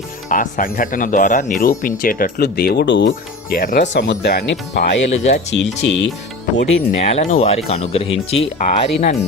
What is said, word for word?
ఆ సంఘటన ద్వారా నిరూపించేటట్లు దేవుడు ఎర్ర సముద్రాన్ని పాయలుగా చీల్చి పొడి నేలను వారికి అనుగ్రహించి ఆరిన